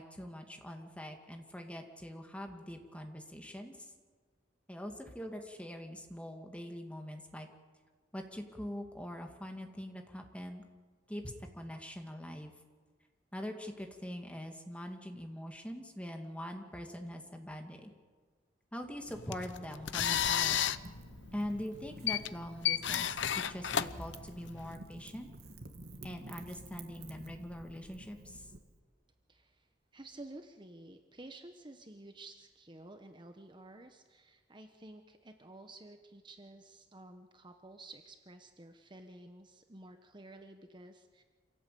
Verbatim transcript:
too much on tech and forget to have deep conversations. I also feel that sharing small daily moments like what you cook or a funny thing that happened keeps the connection alive. Another tricky thing is managing emotions when one person has a bad day. How do you support them from afar? And do you think that long distance teaches people to be more patient and understanding than regular relationships? Absolutely. Patience is a huge skill in L D Rs. I think it also teaches um, couples to express their feelings more clearly because